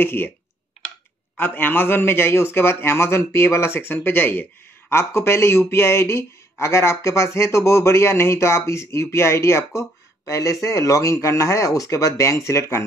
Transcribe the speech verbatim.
देखिए आप अमेज़न में जाइए, उसके बाद अमेज़न पे वाला सेक्शन पे जाइए। आपको पहले यूपीआई आईडी अगर आपके पास है तो बहुत बढ़िया, नहीं तो आप इस यूपीआई आईडी आपको पहले से लॉगिन करना है, उसके बाद बैंक सिलेक्ट करना है।